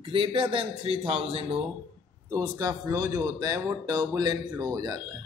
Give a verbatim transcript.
Greater than three thousand हो तो उसका फ्लो जो होता है वो टर्बुलेंट फ्लो हो जाता है।